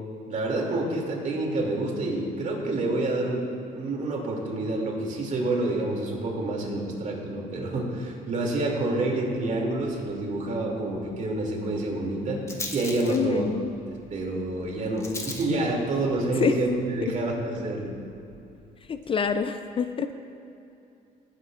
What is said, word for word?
La verdad como que esta técnica me gusta y creo que le voy a dar un- un- una oportunidad. Lo que sí soy bueno, digamos, es un poco más en lo abstracto, ¿no? Pero lo hacía con regla y triángulos y los dibujaba como que queda una secuencia bonita y ahí ya me tomaba Ujú. apuntes, pero ya no, ya todos los años ya no Sí, me dejaban hacerlo. claro.